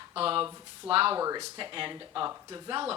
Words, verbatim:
of flowers to end up developing.